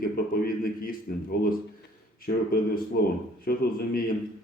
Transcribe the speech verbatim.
проповідник істин, голос, що виправдує слово. Що тут розуміє